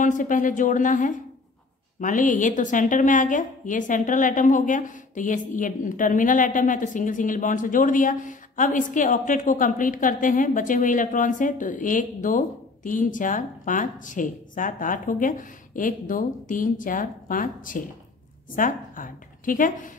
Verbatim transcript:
कौन से पहले जोड़ना है। मान लीजिए ये तो सेंटर में आ गया, ये सेंट्रल एटम हो गया, तो ये ये टर्मिनल एटम है, तो सिंगल सिंगल बॉन्ड से जोड़ दिया। अब इसके ऑक्टेट को कंप्लीट करते हैं बचे हुए इलेक्ट्रॉन से, तो एक दो तीन चार पाँच छः सात आठ हो गया, एक दो तीन चार पाँच छः सात आठ, ठीक है।